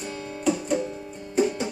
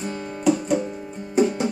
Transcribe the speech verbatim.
(no speech)